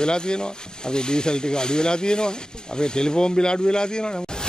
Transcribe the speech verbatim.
වෙලා තියෙනවා. අපේ ඩීසල් ටික අඩු වෙලා තියෙනවා. අපේ ටෙලිෆෝන් බිල අඩු වෙලා තියෙනවා.